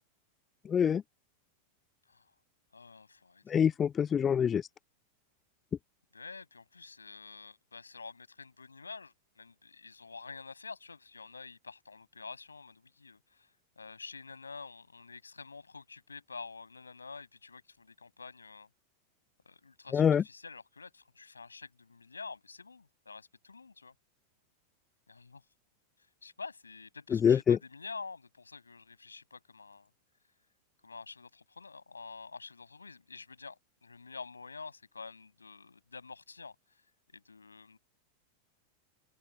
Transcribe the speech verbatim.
Ouais, ouais. Ah, faut arrêter. Et ils font pas ce genre de gestes. Ouais, puis en plus, heu, bah, ça leur mettrait une bonne image, même ils auront rien à faire, tu vois? Parce qu'il y en a, ils partent en opération en mode: «Oui, heu heu, chez nana, on on est extrêmement préoccupé par, heu, nanana» et puis tu vois qu'ils font des campagnes, heu heu, ultra Ouais, ouais. superficielles alors que là, quand tu fais un chèque de milliards, mais c'est bon, tu as le respect de tout le monde, tu vois? Et un moment, je sais pas, c'est peut-être parce que Tout à j'ai pas fait. des milliards, hein, peut-être pour ça que je réfléchis pas comme un comme un chef d'entrepreneur, un un chef d'entreprise et je veux dire, le meilleur moyen, c'est quand même de d'amortir et de